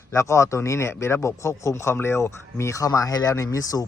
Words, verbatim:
แล้วก็ตัวนี้เนี่ยเป็นระบบควบคุมความเร็วมีเข้ามาให้แล้วในมิตซู